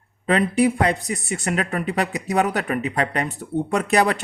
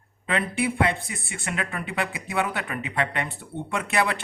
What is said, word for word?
Twenty five से six hundred twenty five कितनी बार होता है? Twenty five times. तो ऊपर क्या बचा?